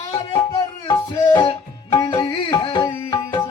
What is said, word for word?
(no speech)